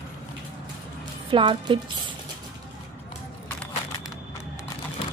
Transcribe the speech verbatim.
flower clips,